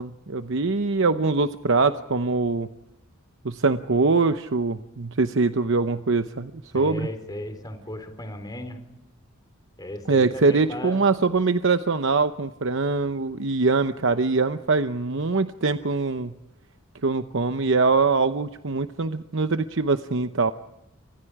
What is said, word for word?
Eu vi alguns outros pratos, como o sancocho. Não sei se tu viu alguma coisa sobre. Sei, sei, sancocho panhamenha. Esse aí É, que seria também tipo lá. uma sopa meio que tradicional com frango e inhame, cara. E inhame faz muito tempo que eu não que eu não como e é algo tipo muito nu- nutritivo assim e tal.